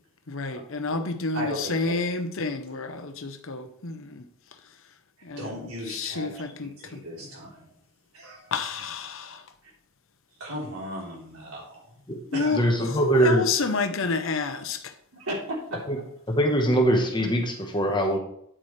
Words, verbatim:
Right, and I'll be doing the same thing where I'll just go, hmm. And don't use see if I can come this time. Come on now. There's another. What else am I gonna ask? I think, I think there's another three weeks before Halloween.